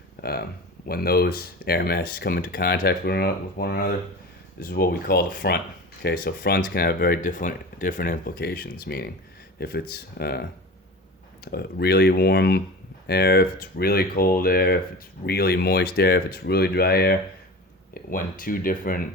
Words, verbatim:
Um, when those air masses come into contact with one another, this is what we call the front. Okay, so fronts can have very different different implications, meaning if it's uh, a really warm air, if it's really cold air, if it's really moist air, if it's really dry air, when two different